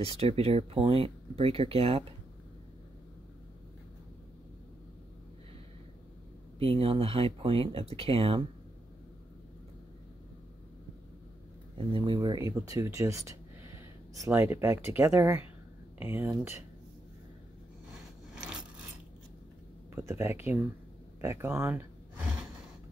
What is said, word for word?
distributor point, breaker gap being on the high point of the cam, and then we were able to just slide it back together and put the vacuum back on.